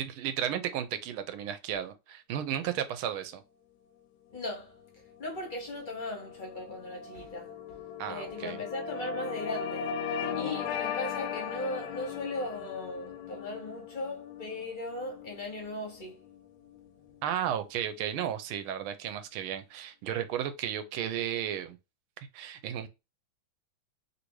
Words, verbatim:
Literalmente con tequila terminé asqueado. ¿Nu- ¿Nunca te ha pasado eso? No, no porque yo no tomaba mucho alcohol cuando era chiquita. Ah, Eh, ok. tipo, empecé a tomar más de grande. Y me pasa que no, no suelo tomar mucho, pero en Año Nuevo sí. Ah, ok, ok. No, sí, la verdad que más que bien. Yo recuerdo que yo quedé en un